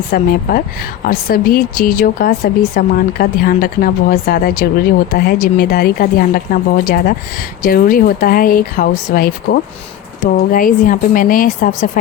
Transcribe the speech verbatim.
समय पर। और सभी चीज़ों का, सभी सामान का ध्यान रखना बहुत ज़्यादा ज़रूरी होता है, जिम्मेदारी का ध्यान रखना बहुत ज़्यादा ज़रूरी होता है एक हाउसवाइफ को। तो गाइज़ यहाँ पे मैंने साफ़ सफाई